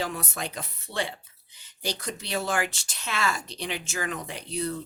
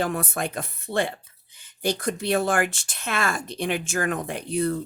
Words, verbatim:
almost like a flip. They could be a large tag in a journal that you